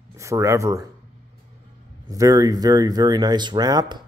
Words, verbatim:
forever. Very, very, very nice wrap.